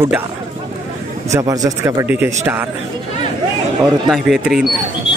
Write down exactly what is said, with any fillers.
हुड्डा जबरदस्त कबड्डी के स्टार और उतना ही बेहतरीन